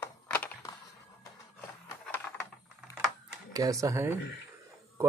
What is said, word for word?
कैसा है?